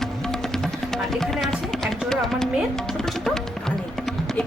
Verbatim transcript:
আর এখানে আছে এক জোড়া আমার মেয়ের ছোট ছোট কানের। এই